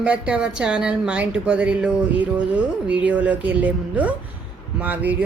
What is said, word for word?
Back to our channel మా ఇంటి పొదరిల్లు. ఈరోజు వీడియోలోకి వెళ్ళే ముందు మా వీడియో